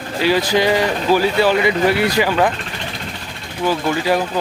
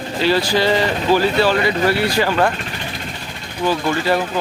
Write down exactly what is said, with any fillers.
এই হচ্ছে গলিতে অলরেডি ঢুকে গিয়েছি আমরা, পুরো গলিটা এখন